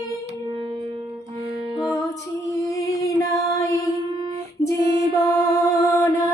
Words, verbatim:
অচিনাই জীবন